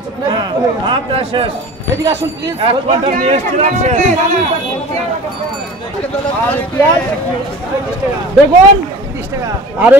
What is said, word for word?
হাফটা শেষ এদিকে আসুন প্লিজ এক কোয়ার্টার নিয়ে এসেছিলাম শেষ বেগুন তিরিশ টাকা আর